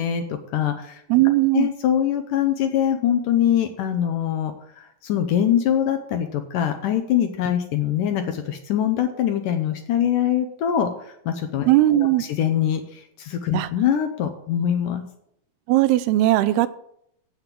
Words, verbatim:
え、とか、なんかうーん。ね、そういう感じでほんとにあの、その現状だったりとか、相手に対してのね、なんかちょっと質問だったりみたいのをしてあげられると、ま、ちょっとね、うー会話もん。自然に続くのかあ。なと思います。そうですね、ありが